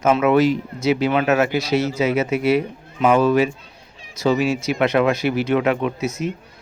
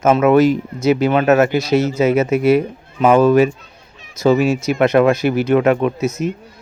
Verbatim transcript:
তো আমরা ওই যে বিমানটা রাখে সেই জায়গা থেকে মা বাবের ছবি নিচ্ছি, পাশাপাশি ভিডিওটা করতেছি।